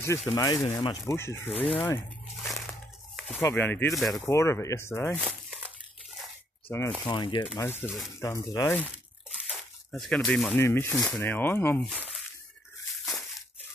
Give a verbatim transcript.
It's just amazing how much bush is through here, eh? We probably only did about a quarter of it yesterday. So I'm going to try and get most of it done today. That's going to be my new mission from now on. I'm